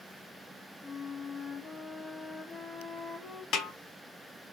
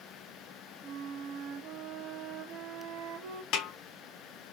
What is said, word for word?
(no speech)